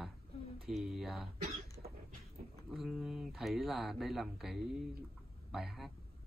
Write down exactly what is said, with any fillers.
Thì uh, Hưng thấy là đây là một cái bài hát